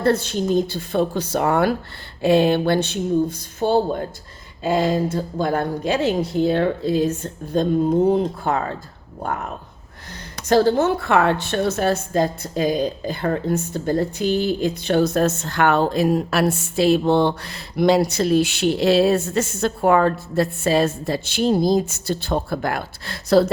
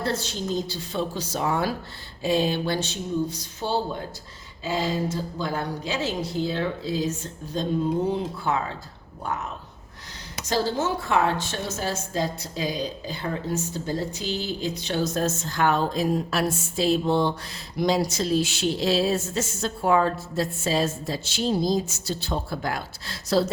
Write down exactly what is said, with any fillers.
does she need to focus on uh, when she moves forward? And what I'm getting here is the Moon card. Wow. So the Moon card shows us that uh, her instability, it shows us how in unstable mentally she is. This is a card that says that she needs to talk about. So